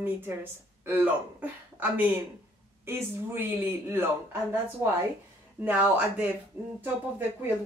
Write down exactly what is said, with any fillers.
meters long. I mean, it's really long, and that's why now at the top of the quilt